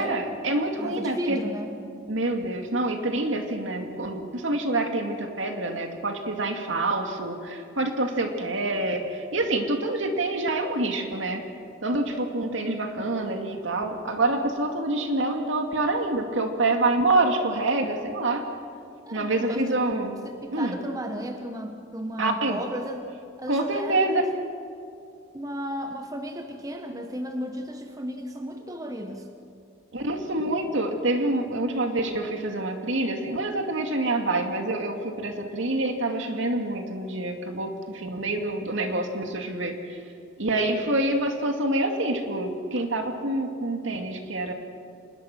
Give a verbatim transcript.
É, é muito ruim, né? Porque, meu Deus, não, e trilha, assim, né? quando- Principalmente lugar que tem muita pedra, né? Tu pode pisar em falso, pode torcer o pé. E assim, tu tudo de tênis já é um risco, né? Tanto tipo com um tênis bacana ali e tal. Agora a pessoa toda de chinelo, então é pior ainda, porque o pé vai embora, escorrega, sei lá. Uma vez eu Depois fiz um. de ser picada por Hum. uma aranha, por uma, por uma Ai, cobra, às vezes, às vezes com até certeza. uma, uma formiga pequena, mas tem umas mordidas de formiga que são muito doloridas. Nossa, muito. Teve um- a última vez que eu fui fazer uma trilha, assim, não é exatamente a minha vibe, mas eu, eu fui por essa trilha e tava chovendo muito no dia. Acabou, enfim, no meio do, do negócio começou a chover. E aí foi uma situação meio assim, tipo, quem tava com, com um tênis que era